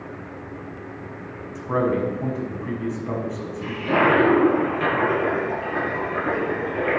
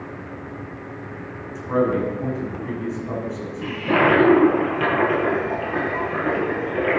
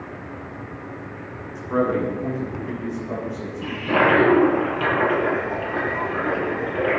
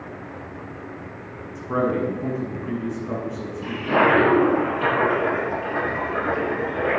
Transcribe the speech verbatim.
Ready, point to the previous couple sets.